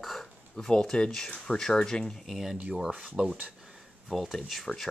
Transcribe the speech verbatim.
voltage for charging and your float voltage for charging.